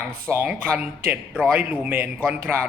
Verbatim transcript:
สองพันเจ็ดร้อยลูเมนคอนทรา